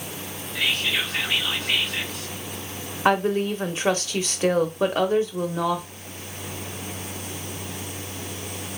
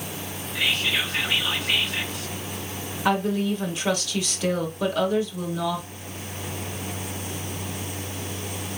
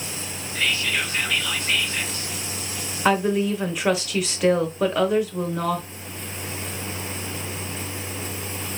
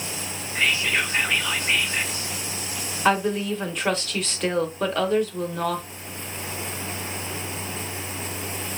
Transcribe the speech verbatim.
I believe and trust you still, but others will not.